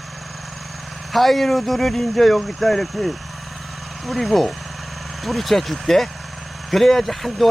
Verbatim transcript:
하이로드를 이제 여기다 이렇게 뿌리고 뿌리채 줄게. 그래야지 한동안